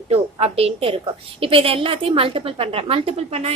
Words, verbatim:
Two அப்படின்ட்டு இருக்கும். இப்போ இது எல்லாத்தையும் மல்டிபிள் பண்றேன். மல்டிபிள் பண்ணா